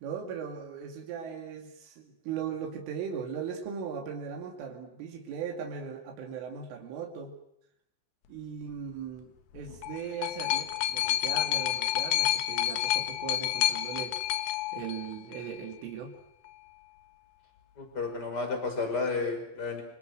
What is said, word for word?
No, pero eso ya es lo, lo que te digo. LOL es como aprender a montar bicicleta, aprender aprender a montar moto. Y mm, es de hacerle, demasiarle, demasiarle, hasta que ya poco a poco vas encontrándole el, el, el tiro. Espero que no me vaya a pasar la de, la de